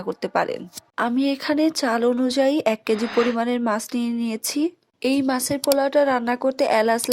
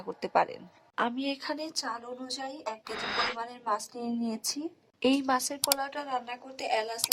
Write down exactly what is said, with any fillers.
করতে পারেন। আমি এখানে চাল অনুযায়ী এক কেজি পরিমাণের মাছ নিয়ে নিয়েছি। এই মাছের পোলাওটা রান্না করতে এলাচ